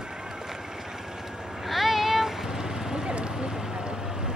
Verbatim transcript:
I am.